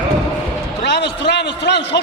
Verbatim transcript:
Turamız, turamız, turamız.